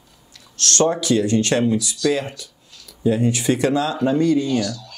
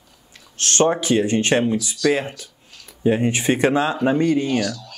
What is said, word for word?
Só que a gente é muito esperto e a gente fica na, na mirinha.